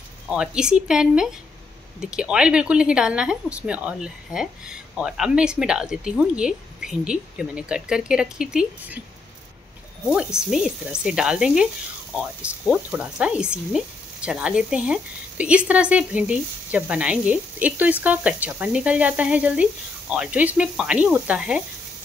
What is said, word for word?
और इसी पैन में देखिए ऑयल बिल्कुल नहीं डालना है, उसमें ऑयल है। और अब मैं इसमें डाल देती हूँ ये भिंडी जो मैंने कट करके रखी थी, वो इसमें इस तरह से डाल देंगे और इसको थोड़ा सा इसी में चला लेते हैं। तो इस तरह से भिंडी जब बनाएंगे तो एक तो इसका कच्चापन निकल जाता है जल्दी, और जो इसमें पानी होता है